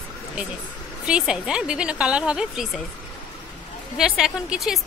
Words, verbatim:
এই যে free size, হ্যাঁ বিভিন্ন কালার হবে, ফ্রি সাইজ। ভিউয়ার্স এখন কিছু